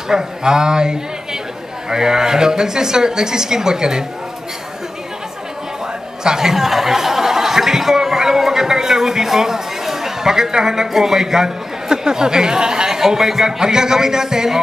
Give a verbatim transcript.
Hi. Ayan. Hello. Nagsis-skinboard ka din? Sa akin? Okay. Sa tingin ko, alam mo magandang laro dito? Pagandahan ng oh my God. Okay. Oh my God. Ang gagawin natin,